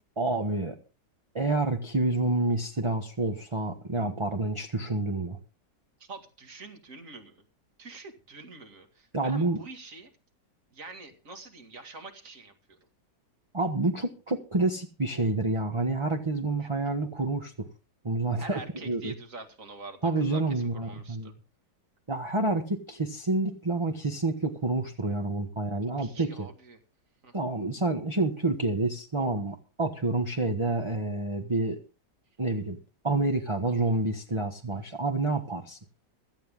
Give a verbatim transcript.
Abi eğer ki bir zombi istilası olsa ne yapardın hiç düşündün mü? Abi düşündün mü? Düşündün mü? Ya Ben bu bu işi yani nasıl diyeyim yaşamak için yapıyorum. abi bu çok çok klasik bir şeydir ya. Hani herkes bunun hayalini kurmuştur. Bunu Her zaten erkek diye biliyoruz. düzelt bunu vardı. Tabii Kızlar canım kesin ya. Hani, kurmamıştır. ya her erkek kesinlikle ama kesinlikle kurmuştur yani bunun hayalini. Tabii Abi ki peki. abi. Hı. Tamam sen şimdi Türkiye'desin tamam mı? Atıyorum şeyde eee, bir ne bileyim Amerika'da zombi istilası başla. Abi ne yaparsın?